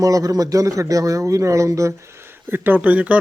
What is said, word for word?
ਵਾਲਾ ਫਿਰ ਮੱਝਾਂ ਦੇ ਛੱਡਿਆ ਹੋਇਆ ਉਹ ਵੀ ਨਾਲ ਹੁੰਦਾ। ਇੱਟਾਂ ਉੱਟਾਂ ਜਿਹੀਆਂ